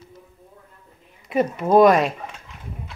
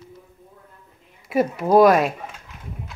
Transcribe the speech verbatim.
Good boy.